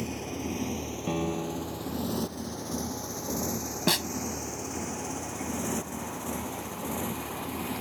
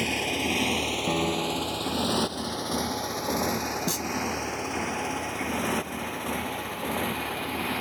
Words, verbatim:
(no speech)